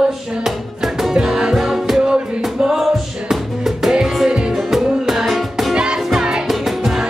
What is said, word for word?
Dry up your emotion, dancing in the moonlight. That's right, you can buy